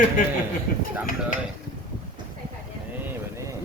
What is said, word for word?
ดำเลย